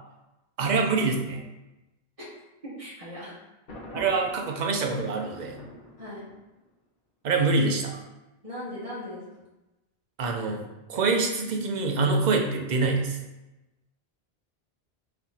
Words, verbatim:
あれは無理ですね。早っ。あれは過去試したことがあるので、はい。あれは無理でした。なんでなんでですか？あの、声質的にあの声って出ないです。